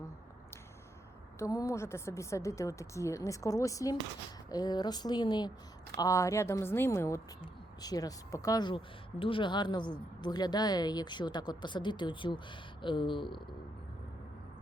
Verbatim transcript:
Тому можете собі садити отакі низькорослі рослини, а рядом з ними, от ще раз покажу, дуже гарно виглядає, якщо отак от посадити оцю